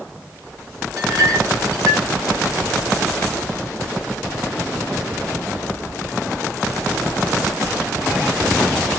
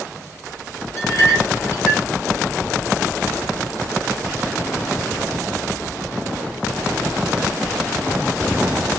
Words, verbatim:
(no speech)